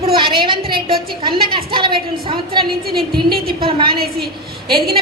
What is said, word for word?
ఇప్పుడు ఆ రేవంత్ రెడ్డి వచ్చి కన్న కష్టాలు పెట్టిన సంవత్సరం నుంచి నేను తిండి తిప్పలు మానేసి ఎదిగిన